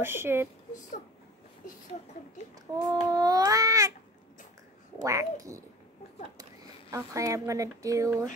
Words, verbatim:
shit. Wacky. Okay, I'm gonna do